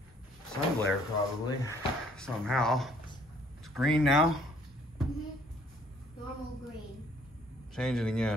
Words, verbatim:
Sun glare probably, somehow. It's green now. Mm-hmm. Normal green. Change it again.